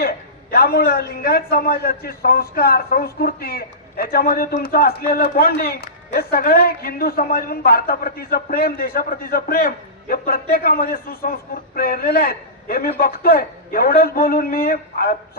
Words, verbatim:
त्यामुळे लिंगायत समाजाची संस्कार संस्कृती याच्यामध्ये तुमचं असलेलं बॉन्डिंग हे सगळं एक हिंदू समाज म्हणून भारताप्रतीचं प्रेम देशाप्रतीचं प्रेम हे प्रत्येकामध्ये सुसंस्कृत प्रेरलेले आहेत हे मी बघतोय. एवढंच बोलून मी